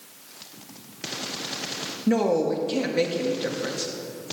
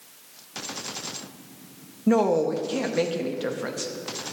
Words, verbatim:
No, it can't make any difference.